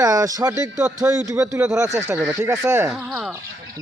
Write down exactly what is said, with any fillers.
সঠিক তথ্য ইউটিউবে তুলে ধরার চেষ্টা করবে, ঠিক আছে?